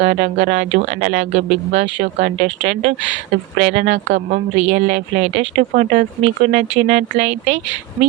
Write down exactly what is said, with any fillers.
Rangaraju and అలాగే big boss show contestant ప్రేరణ Khammam real life latest photos మీకు నచ్చినట్లయితే మీ